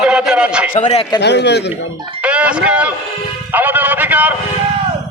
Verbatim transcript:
সবার এক আমাদের অধিকার